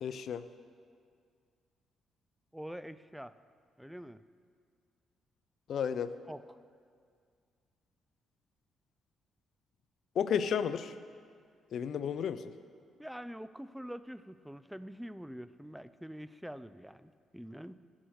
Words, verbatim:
Eşya. O da eşya. Öyle mi? Aynen. Ok. Ok eşya mıdır? Evinde bulunduruyor musun? Yani oku fırlatıyorsun sonuçta, bir şey vuruyorsun. Belki de bir eşyadır yani. Bilmiyorum.